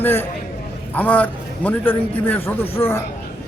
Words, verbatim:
আমার মনিটরিং টিমের সদস্যরা